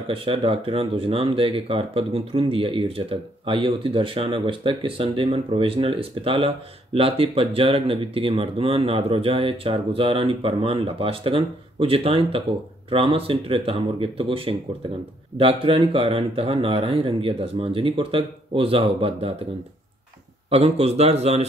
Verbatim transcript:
कशा डॉक्टरां दुजनाम दे के कारपद गुंतरुंदिया ईर जतद आइए उती दर्शाना गश्तक के संदेमन प्रोविजनल अस्पताला लाती पज्जारक नबीती के मर्दमान नादरोजाए चार गुजारानी परमान लपाशतगन व जिताइन तको ट्रामा सेंटर तहमुर गिफ्तगो शेंक कुर्तगंत डॉक्टरानी कारानी तहा नारायण रंगिया दजमांजनी कुर्तग ओ जाहो बद दातगंत अगम कुजदार जानिश